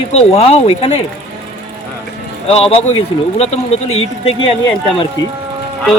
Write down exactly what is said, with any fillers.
Wow এখানে অবাক হয়ে গেছিল। ওগুলো তো মূলত ইউটিউব দেখে আমি আনতাম আর কি। তো